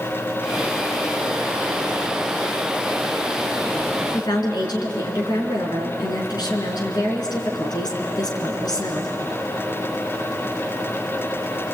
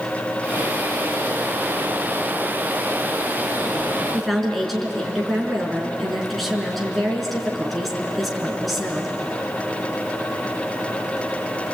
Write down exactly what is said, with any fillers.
He found an agent of the Underground Railroad, and after surmounting various difficulties, this point was settled.